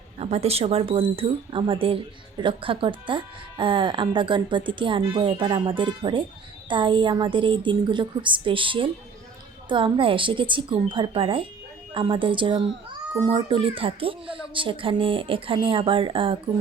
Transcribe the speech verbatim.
আমাদের সবার বন্ধু, আমাদের রক্ষাকর্তা। আমরা গণপতিকে আনবো এবার আমাদের ঘরে, তাই আমাদের এই দিনগুলো খুব স্পেশাল। তো আমরা এসে গেছি কুম্ভার পাড়ায়। আমাদের যেরকম কুমোরটুলি থাকে সেখানে এখানে আবার